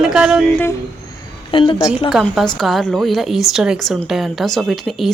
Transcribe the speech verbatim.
వెనకాల ఉంది. ఎందుకు కంపాస్ కార్ లో ఇలా ఈస్టర్ ఎగ్స్ ఉంటాయంట. సో వీటిని